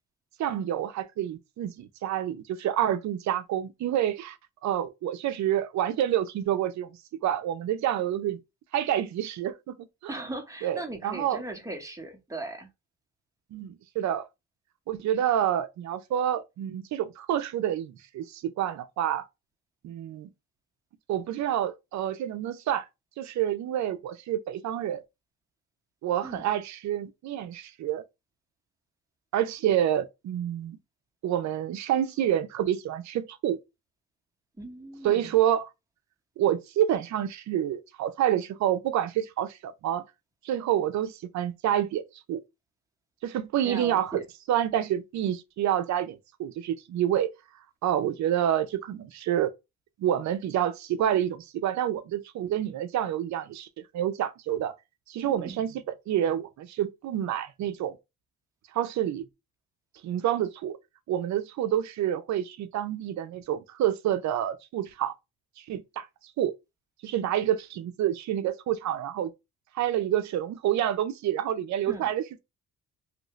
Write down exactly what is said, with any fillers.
酱油还可以自己家里就是二度加工，因为呃，我确实完全没有听说过这种习惯，我们的酱油都是开盖即食。对，那你可以真的是可以试，对，嗯，是的，我觉得你要说嗯这种特殊的饮食习惯的话，嗯，我不知道呃这能不能算，就是因为我是北方人，我很嗯爱吃面食，而且嗯我们山西人特别喜欢吃醋。所以嗯说，我基本上是炒菜的时候，不管是炒什么，最后我都喜欢加一点醋，就是不一定要很了解。酸，但是必须要加一点醋，就是提提味。呃，我觉得这可能是我们比较奇怪的一种习惯，但我们的醋跟你们的酱油一样，也是很有讲究的。其实我们山西本地人，我们是不买那种超市里瓶装的醋，我们的醋都是会去当地的那种特色的醋厂去打醋，就是拿一个瓶子去那个醋厂，然后开了一个水龙头一样的东西，然后里面流出来嗯的是